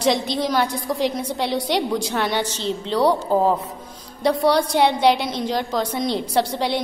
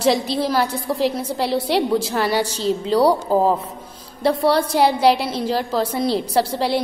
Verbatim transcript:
जलती हुई माचिस को फेंकने से पहले उसे बुझाना चाहिए, blow of. The first help that N injured person need, सबसे पहले